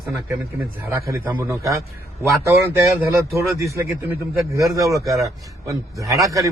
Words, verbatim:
कमीत कमी झाडाखाली थांबू नका. वातावरण तयार झालं, थोडं दिसलं की तुम्ही तुमचं घर जवळ करा, पण झाडाखाली